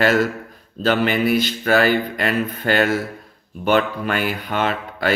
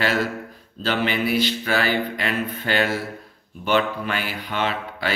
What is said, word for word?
help. The many strive and fell, but my heart I